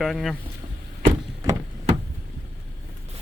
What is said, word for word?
питання.